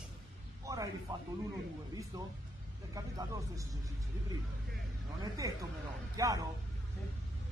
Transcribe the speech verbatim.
Ora hai rifatto l'uno due, visto? Ti è capitato lo stesso esercizio di prima. Non è detto però, chiaro?